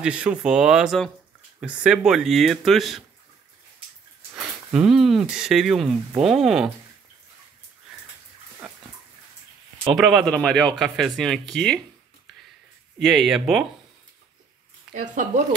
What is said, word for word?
de chuvosa, os cebolitos. Hum, cheirinho bom. Vamos provar, Dona Maria, o cafezinho aqui. E aí, é bom? É saboroso.